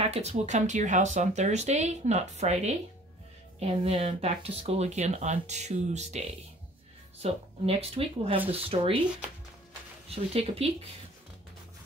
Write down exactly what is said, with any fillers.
Packets will come to your house on Thursday, not Friday, and then back to school again on Tuesday. So next week we'll have the story. Shall we take a peek?